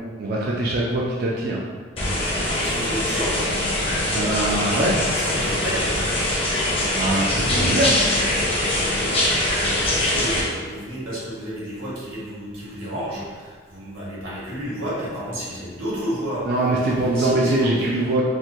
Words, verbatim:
On va traiter chaque voie petit à petit. Hein. Euh, ouais. Ah, c'est bien. Oui, parce que vous avez des voix qui, qui vous dérangent. Vous m'avez parlé qu'une voix, mais par contre, si vous avez d'autres voix. Non, mais c'était pour vous embêter, j'ai qu'une voix.